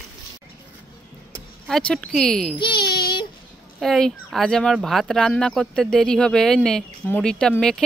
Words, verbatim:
आ छुटकी आज आमार भात रान्ना करते देरी होबे। এই নে মুড়িটা মেখে